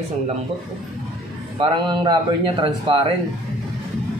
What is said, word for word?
Ang lambot. Parang ang rubber niya transparent.